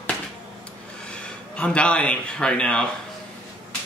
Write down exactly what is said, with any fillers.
I'm dying right now.